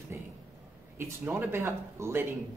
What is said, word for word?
thing. It's not about letting